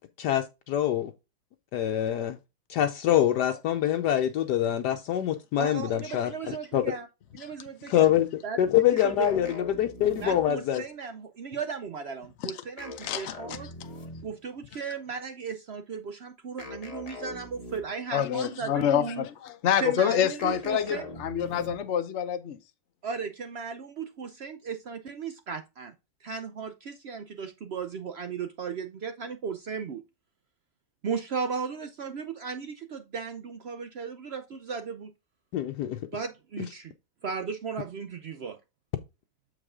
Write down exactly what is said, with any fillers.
کسرا و اه، کسرا و رسام به هم رأی دو دادن. رسام مطمئن آقا بودم اینو ب... شهر اینو بذار بهت کابل بگم اینو بذار بهت بگم کابل بعد به تو بگم نه یار اینو بده خیلی بعد بامزه است. حسینم اینو یادم اومد الان حسینم تو دفاع گفته بود که من اگه اسنایپر باشم تو رو امیر رو میزنم و فل این حرفا آره زده آره بود آفر نه که گفتم معلوم بود اسنایپر اگه حسین امیر نزنه بازی بلد نیست. آره که معلوم بود حسین اسنایپر نیست قطعا. تنها کسی هم که داشت تو بازی و امیر رو تارگت میکرد همین حسین بود. مجتبی بهادر اسنایپر بود، امیری که تا دندون کاور کرده بود و رفته بود زده بود. بعد هیچی. فرداش ما رفتیم تو دیوار.